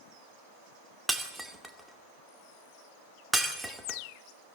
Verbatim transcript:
(no speech)